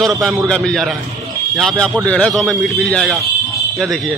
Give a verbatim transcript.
सौ रुपये मुर्गा मिल जा रहा है। यहाँ पे आपको डेढ़ सौ में मीट मिल जाएगा। क्या देखिए